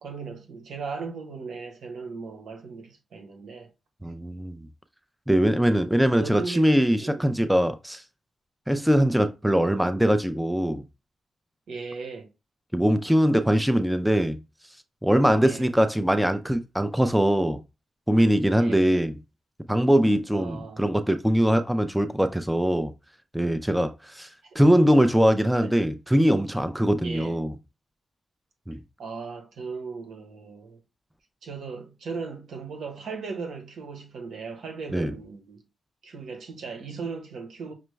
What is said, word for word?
관계는 없습니다. 제가 아는 부분에서는 뭐 말씀드릴 수가 있는데. 음. 네, 왜냐면은, 왜냐면은 제가 다른 취미 시작한 지가, 헬스 한 지가 별로 얼마 안 돼가지고, 예, 몸 키우는데 관심은 있는데, 얼마 안 예, 됐으니까 지금 많이 안, 크, 안 커서 고민이긴 예, 한데, 방법이 좀 어, 그런 것들 공유하면 좋을 것 같아서, 네, 제가 등 운동을 좋아하긴 네, 하는데, 등이 엄청 안 예, 크거든요. 음. 아, 등, 그, 저도 저는 등보다 활백은을 키우고 싶은데 네. 활백은 키우기가 진짜 이소룡처럼 키우기가